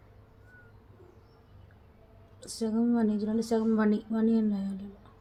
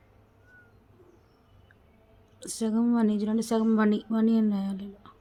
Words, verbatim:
సగం one age నుండి సగం వన్ వన్ ఇయర్ అయ్యాలి.